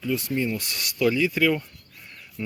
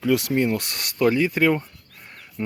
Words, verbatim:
плюс-мінус сто літрів.